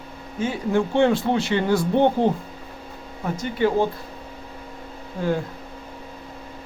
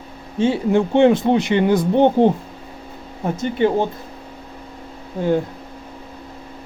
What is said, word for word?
І ні в коїм случаї не збоку, а тільки от е,